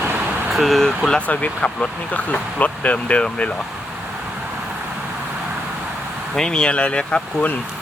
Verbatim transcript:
คือคุณรัสวิทขับรถนี่ก็คือรถเดิมๆเลยเหรอไม่มีอะไรเลยครับคุณ